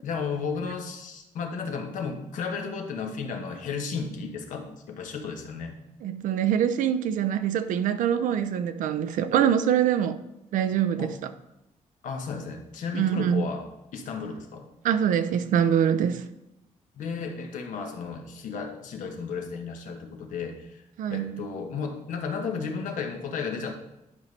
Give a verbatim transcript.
じゃあもう僕のし、まあ、なんていうか、多分比べるところっていうのはフィンランドのヘルシンキですか？やっぱり首都ですよね。えっとね、ヘルシンキじゃなくて、ちょっと田舎の方に住んでたんですよ。まあでもそれでも大丈夫でしあ、た。あ、そうですね。ちなうんみにトルコうん。はイスタンブールですか？あ、そうです。イスタンブールです。で、えっと、今、その東ドイツのドレスデンにいらっしゃるということで、はい。えっと、もうなんかなんとなく自分の中でも答えが出ちゃっ